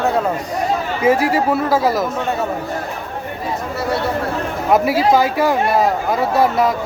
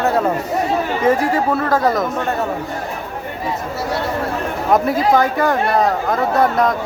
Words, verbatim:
টাকা লস কেজিতে পনেরো টাকা লস পনেরো টাকা লস। আপনি কি পাইকার না আড়তদার না